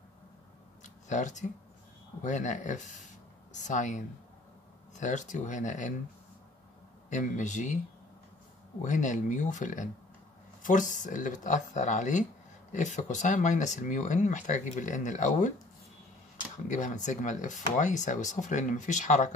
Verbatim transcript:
ثلاثين، وهنا اف ساين ثلاثين، وهنا ان ام جي، وهنا الميو في الان. فورس اللي بتأثر عليه اف كوساين ماينس الميو ان. محتاج اجيب الان الاول، نجيبها من سيجما الاف واي يساوي صفر لان مفيش حركة